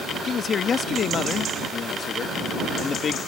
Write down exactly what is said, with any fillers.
He was here yesterday, Mother. Yeah, so where? In the big